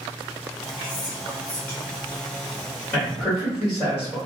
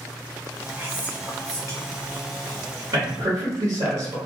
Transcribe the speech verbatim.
I am perfectly satisfied.